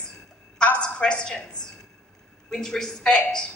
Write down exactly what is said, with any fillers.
Ask questions with respect